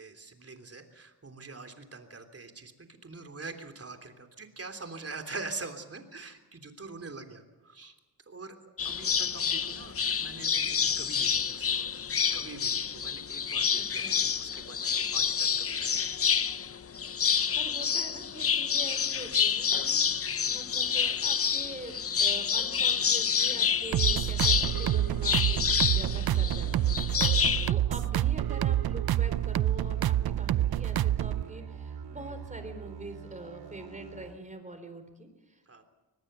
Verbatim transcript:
Siblings है वो मुझे आज भी तंग करते हैं इस चीज़ पे कि तूने रोया क्यों था आखिरकार, तुझे क्या समझ आया था ऐसा उसमें कि जो तू रोने लग गया। तो और अभी तक आप देखो ना, मैंने कभी नहीं कभी भी मैंने एक बार देख लिया उसके बाद आज तक कभी नहीं। पर होता है ना कि चीज़ें ऐसी होती है, मतलब आपके अनकॉन्शियसली आपके कैसे फेवरेट रही हैं बॉलीवुड की,